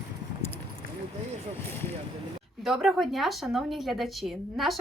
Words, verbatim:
Доброго дня, шановні глядачі! Наша